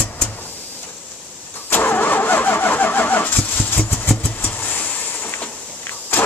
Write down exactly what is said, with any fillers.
(no speech)